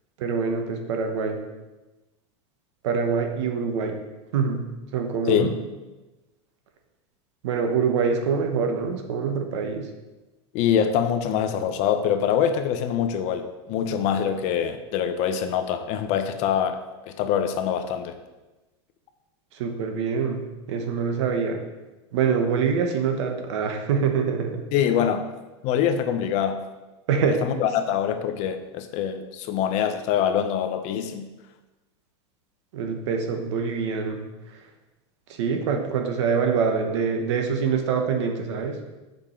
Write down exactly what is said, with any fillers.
Pero bueno, pues Paraguay, Paraguay y Uruguay son como, Sí. bueno, Uruguay es como mejor, ¿no? Es como mejor país. Y está mucho más desarrollado, pero Paraguay está creciendo mucho igual, mucho más de lo que, de lo que por ahí se nota. Es un país que está, está progresando bastante. Súper bien, eso no lo sabía. Bueno, Bolivia sí no tanto. Ah. Sí, bueno, Bolivia está complicada. Está muy barata ahora es porque es- eh, su moneda se está devaluando rapidísimo. El peso boliviano. Sí, ¿cuánto, cuánto se ha devaluado? De, de eso sí no estaba pendiente, ¿sabes?